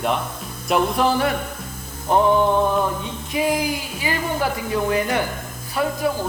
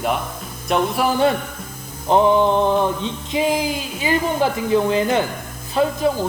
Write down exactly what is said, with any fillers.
자, 우선은 어, 이케이 십 같은 경우에는 설정